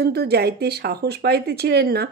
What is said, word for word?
কিন্তু যাইতে সাহস পাইতেছিলেন না।